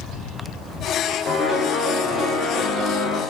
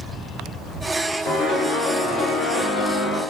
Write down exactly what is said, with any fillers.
(no speech)